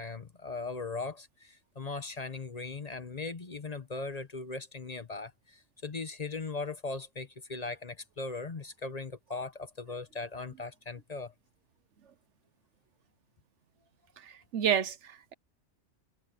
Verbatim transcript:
um, uh, over rocks, the moss shining green, and maybe even a bird or two resting nearby. So these hidden waterfalls make you feel like an explorer, discovering a part of the world that untouched and pure. Yes,